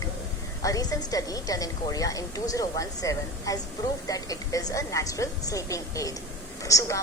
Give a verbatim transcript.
A recent study done in Korea in two thousand seventeen has proved that it is a natural sleeping aid. So